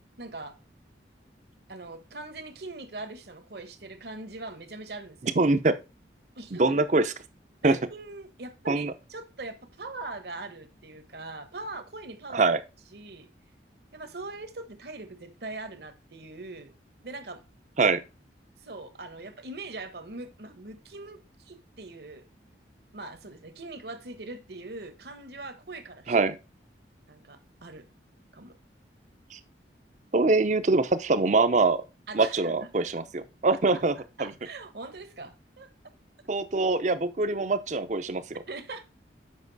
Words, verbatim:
なんかあの完全に筋肉ある人の声してる感じはめちゃめちゃあるんですよ。どんなどんな声ですか？やっぱりちょっとやっぱパワーがあるっていうか、パワー声にパワーあるし、はい、やっぱそういう人って体力絶対あるなっていうでなんか、はい、そうあのやっぱイメージはやっぱむ、まあ、ムキムキっていうまあそうですね筋肉はついてるっていう感じは声からして、はい、なんかあるかも。それ言うとでもサチさんもまあまあマッチョな声しますよ。多分本当ですか？相当いや僕よりもマッチョな声しますよ。